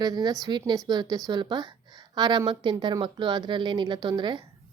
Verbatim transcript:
ಅದರಿಂದ ಸ್ವೀಟ್ನೆಸ್ ಬರುತ್ತೆ, ಸ್ವಲ್ಪ ಆರಾಮಾಗಿ ತಿಂತಾರೆ ಮಕ್ಕಳು, ಅದರಲ್ಲೇನಿಲ್ಲ ತೊಂದರೆ.